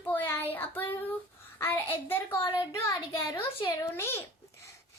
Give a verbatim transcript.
పోయాయి. అప్పుడు ఇద్దరు కాలర్లు అడిగారు చెరువుని,